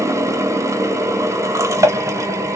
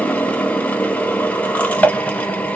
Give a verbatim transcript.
(no speech)